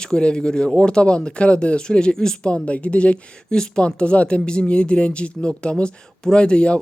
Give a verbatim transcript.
görevi görüyor. Orta bandı karadığı sürece üst banda gidecek. Üst bantta zaten bizim yeni direnci noktamız. Burayı da